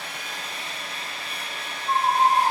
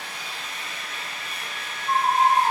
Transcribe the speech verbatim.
(no speech)